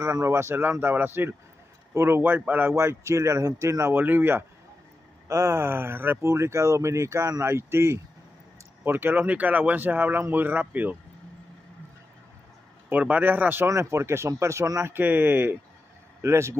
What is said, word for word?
Nueva Zelanda, Brasil, Uruguay, Paraguay, Chile, Argentina, Bolivia, ah, República Dominicana, Haití. ¿Por qué los nicaragüenses hablan muy rápido? Por varias razones, porque son personas que les gusta